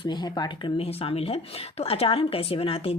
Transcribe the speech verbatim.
में है, पाठ्यक्रम में है, शामिल है। तो अचार हम कैसे बनाते हैं